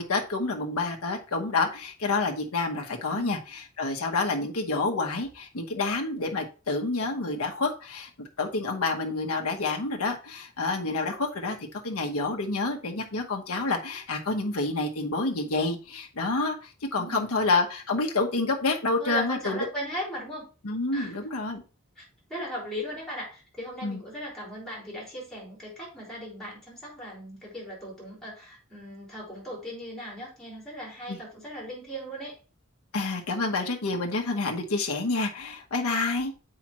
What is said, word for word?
Tết cúng rồi mùng ba Tết cúng, đó, cái đó là Việt Nam là phải có nha. Rồi sau đó là những cái giỗ quải, những cái đám để mà tưởng nhớ người đã khuất. Tổ tiên ông bà mình người nào đã giảng rồi đó, ờ, người nào đã khuất rồi đó thì có cái ngày giỗ để nhớ, để nhắc nhớ con cháu là, à, có những vị này tiền bối vậy vậy. Đó, chứ còn không thôi là hổng biết tổ tiên gốc gác đâu hết Ừ, là trơn á, con cháu từ đã lúc quên hết mà, đúng không? ừm, đúng rồi. Rất là hợp lý luôn đấy bạn ạ. Thì hôm nay mình Ừm. cũng rất là cảm ơn bạn vì đã chia sẻ những cái cách mà gia đình bạn chăm sóc là cái việc là tổ túng ờ, ừm, thờ cúng tổ tiên như thế nào nhá. Nghe nó rất là hay Ừm. và cũng rất là linh thiêng luôn ấy. À, cảm ơn bạn rất nhiều, mình rất hân hạnh được chia sẻ nha. Bye bye.